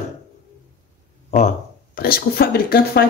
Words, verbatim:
Ó, parece que o fabricante faz